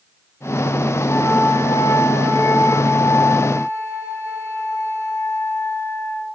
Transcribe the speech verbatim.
(no speech)